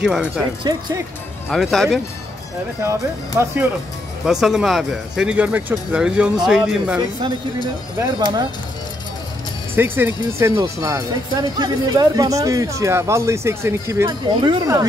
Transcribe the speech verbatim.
Kim Ahmet abi? Çek çek çek. Ahmet çek. Abim? Evet abi. Basıyorum. Basalım abi. Seni görmek çok güzel. Önce onu söyleyeyim abi, ben. seksen iki bini ver bana. seksen iki bin senin olsun abi. seksen iki bini ver bana. üçte üç ya. Vallahi seksen iki bin. Oluyor mu?